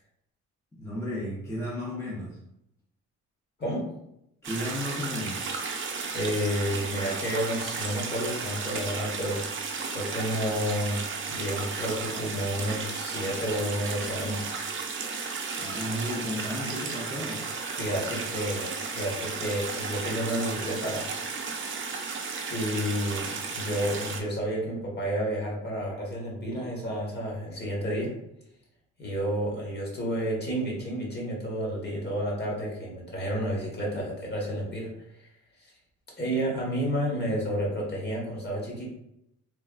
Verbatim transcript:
No, hombre, ¿qué edad más o menos? ¿Cómo? ¿Qué edad más o menos? Eh, mira que no me, no me acuerdo tanto, la verdad, pero fue como, digamos, creo que como unos siete o ocho años. Ah, no, temprano, ¿qué te pasó? Fíjate que, fíjate que yo tenía una bicicleta y yo, yo sabía que mi papá iba a viajar para casi Argentina esa, esa, el siguiente día. Y yo, yo estuve chingue, chingue, chingue todos los días, toda la tarde que me trajeron una bicicleta de gracias al Empira. Ella a mí ma, me sobreprotegía cuando estaba chiquito